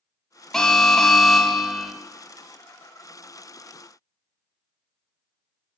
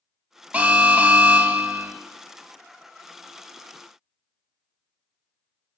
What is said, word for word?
(no speech)